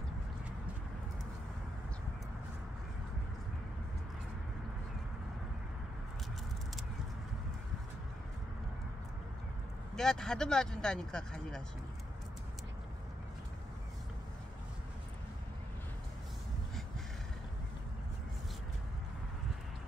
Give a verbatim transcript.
내가 다듬어 준다니까 가져가시니.